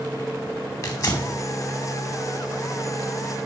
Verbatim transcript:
(no speech)